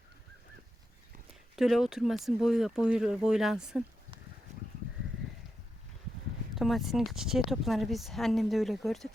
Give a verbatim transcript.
Döle oturmasın, boyu, boyu, boylansın. Domatesin ilk çiçeği toplanır. Biz annem de öyle gördük.